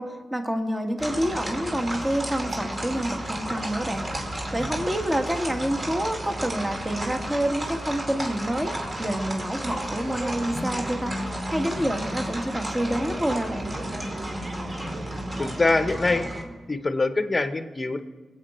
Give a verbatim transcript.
mà còn nhờ những cái bí ẩn trong cái thân phận của nhân vật trong tranh nữa bạn. Vậy không biết là các nhà nghiên cứu á, có từng là tìm ra thêm những cái thông tin gì mới về người mẫu thật của Mona Lisa chưa ta? Hay đến giờ thì nó cũng chỉ là suy đoán thôi nè bạn? Thực ra hiện nay thì phần lớn các nhà nghiên cứu